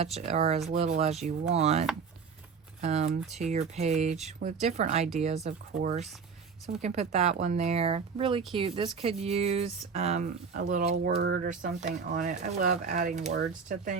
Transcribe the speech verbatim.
much or as little as you want um, to your page with different ideas, of course. So we can put that one there. Really cute. This could use um, a little word or something on it. I love adding words to things.